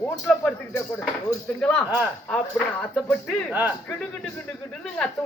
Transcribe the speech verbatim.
வீட்டுல படுத்துக்கிட்டே கூட ஒரு திங்கலாம் அப்படின்னு ஆசைப்பட்டு கிண்டு கிண்டு கிண்டு கிண்டுன்னு அத்தை